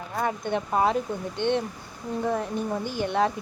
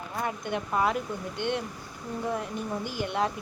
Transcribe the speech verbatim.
அடுத்தது பாருக்கு வந்துட்டு உங்கள் நீங்கள் வந்து எல்லாருக்கிட்டையும்